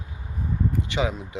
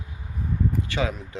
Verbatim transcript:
iki ay müddət.